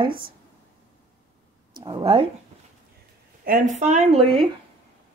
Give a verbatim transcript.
All right. And finally,